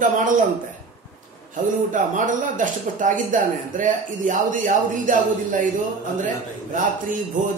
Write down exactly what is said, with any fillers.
ಮಾಡಲ್ಲಂತೆ, ಹಗಲು ಊಟ ಮಾಡಲ್ಲ, ದಷ್ಟಪುಷ್ಟ ಆಗಿದ್ದಾನೆ ಅಂದ್ರೆ ಇದು ಯಾವುದೇ ಯಾವುದಿಲ್ಲದೆ ಆಗೋದಿಲ್ಲ. ಇದು ಅಂದ್ರೆ ರಾತ್ರಿ ಭೋಜನ